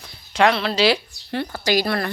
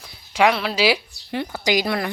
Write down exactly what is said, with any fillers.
ช่างมันดิตีนมัน